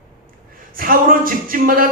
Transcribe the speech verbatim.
사울은 집집마다